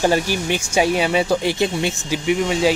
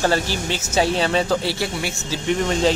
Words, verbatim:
Colour की mix चाहिए हमें तो एक एक मिक्स डिब्बी भी मिल जाएगी।